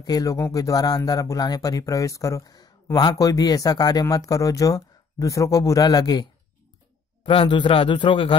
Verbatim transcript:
के लोगों के द्वारा अंदर बुलाने पर ही प्रवेश करो। वहां कोई भी ऐसा कार्य मत करो जो दूसरों को बुरा लगे। प्रश्न दूसरा, दूसरों के घर